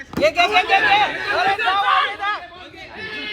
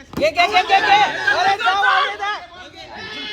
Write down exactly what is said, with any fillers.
एक एक एक